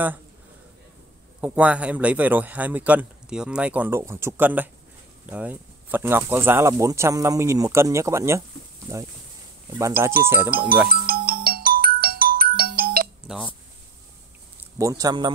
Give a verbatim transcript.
hôm qua em lấy về rồi hai mươi cân, thì hôm nay còn độ khoảng chục cân đây. Đấy, Phật ngọc có giá là bốn trăm năm mươi nghìn một cân nhé các bạn nhé. Đấy, bán giá chia sẻ cho mọi người. Đó, bốn trăm năm mươi